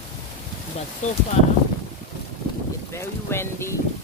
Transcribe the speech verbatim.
But so far it's very windy.